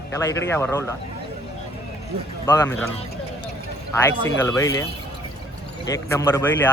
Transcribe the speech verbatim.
त्याला इकडे घ्या बरं राहुलला. बघा मित्रांनो, हा एक सिंगल बैल आहे, एक नंबर बैल आहे.